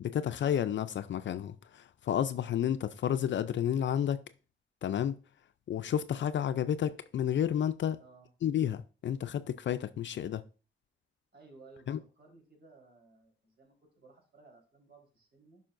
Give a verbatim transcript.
بتتخيل نفسك مكانهم. فأصبح إن أنت تفرز الأدرينالين اللي عندك، تمام، وشفت حاجة عجبتك من غير ما أنت اه. تقوم بيها، أنت خدت كفايتك من الشيء ده. ايوه ايوه، فاهم؟ بتفكرني كده زي ما كنت بروح اتفرج على افلام رعب في السينما.